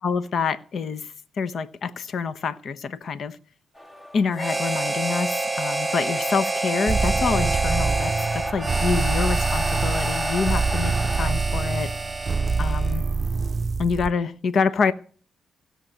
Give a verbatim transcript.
All of that is there's, like, external factors that are kind of in our head reminding us, um, but your self-care, that's all internal, that's that's, like, you, your responsibility, you have to make the time for it, um, and you gotta you gotta pri